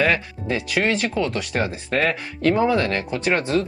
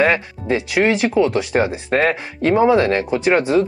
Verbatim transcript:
ね。で、注意事項としてはですね、今までね、こちらずっ